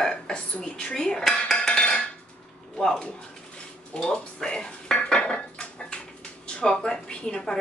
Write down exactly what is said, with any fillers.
a, a sweet treat. Whoa. Whoopsie. Chocolate peanut butter